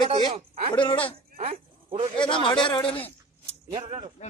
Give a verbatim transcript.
ಹೊಡಿಯೋಣ ಹೊಡಿಯೋಣ ಹೊಡಿಯೋಣ ಹೊಡಿಯೋಣ